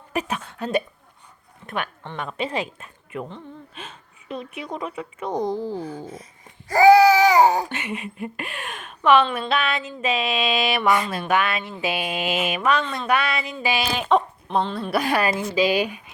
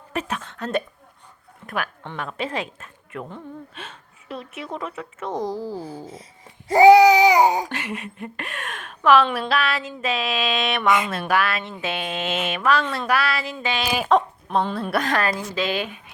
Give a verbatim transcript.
뱉어. 안 돼. 그만. 엄마가 뺏어야겠다. 쫑. 쭈쭈그러쭈쭈. 먹는 거 아닌데, 먹는 거 아닌데, 먹는 거 아닌데, 어? 먹는 거 아닌데.